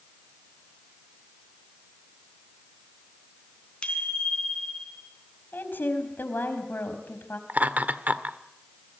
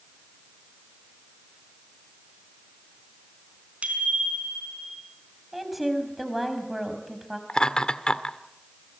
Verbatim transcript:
Into the wide world, Pitwa.